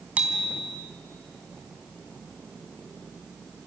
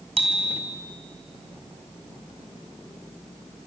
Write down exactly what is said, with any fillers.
(no speech)